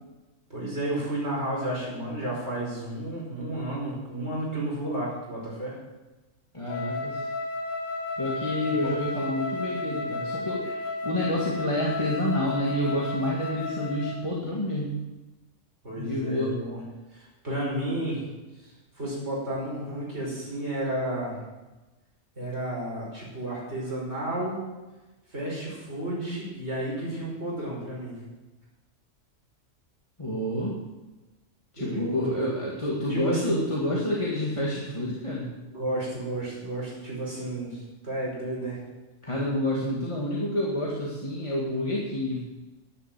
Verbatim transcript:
Pois é, eu fui na House, eu acho, mano, já faz um, um ano, um ano que eu não vou lá, tu bota fé? Caracas. Pior que eu já ouvi falar muito bem dele, cara. Só que o negócio aqui lá é artesanal, né? E eu gosto mais daquele sanduíche podrão mesmo. Pois é, bom. Pra mim, fosse botar num ranking assim, era, era tipo artesanal, fast food, e aí que vinha o podrão pra mim. Oh. Tipo, eu, tu, tu, tipo gosta, assim, tu gosta daquele de fast food, cara? Gosto, gosto, gosto. Tipo assim, tu é doido, né? Cara, eu não gosto muito não. O único que eu gosto assim é o Burger King.